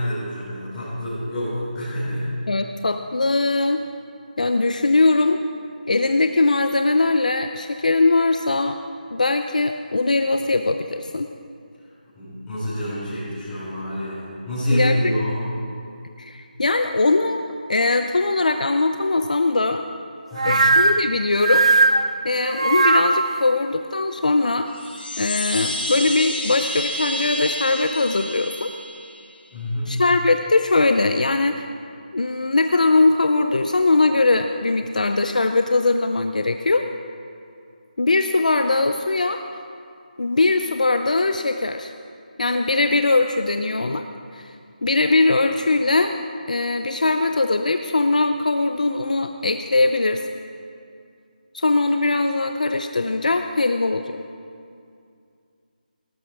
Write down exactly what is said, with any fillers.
Neler olacak ya? Tatlı yok. Evet, tatlı, yani düşünüyorum, elindeki malzemelerle şekerin varsa belki un helvası yapabilirsin. Nasıl canım çekti şu an var ya. Nasıl yapılır Gerçek o? yani onu e, tam olarak anlatamasam da e, şöyle biliyorum. E, onu birazcık kavurduktan sonra e, böyle bir başka bir tencerede şerbet hazırlıyorsun. Hı hı. Şerbet de şöyle yani, ım, ne kadar un kavurduysan ona göre bir miktarda şerbet hazırlaman gerekiyor. Bir su bardağı suya bir su bardağı şeker. Yani birebir ölçü deniyor ona. Birebir ölçüyle e, bir şerbet hazırlayıp sonra kavurduğun unu ekleyebilirsin. Sonra onu biraz daha karıştırınca helva oluyor.